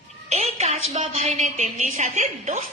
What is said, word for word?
એ કાચબા ભાઈને તેમની સાથે દોસ્ત